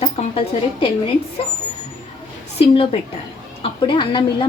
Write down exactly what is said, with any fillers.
Compulsory ten minutes సిమ్లో పెట్టాలి. అప్పుడే అన్నం ఇలా